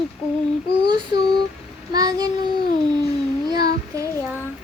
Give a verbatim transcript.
kong puso, maginuyakaya.